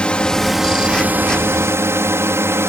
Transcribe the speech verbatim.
(no speech)